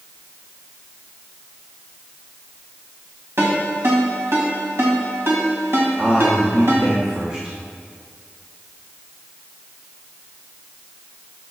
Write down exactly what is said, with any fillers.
I beat them first.